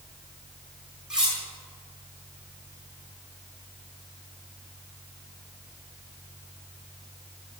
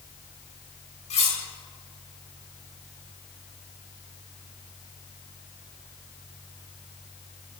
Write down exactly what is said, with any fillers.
(no speech)